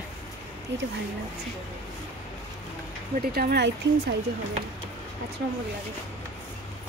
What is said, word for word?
এইটা ভালো লাগছে, বাট এটা আমার আই থিঙ্ক সাইজে হবে না, পাঁচ নম্বর লাগে।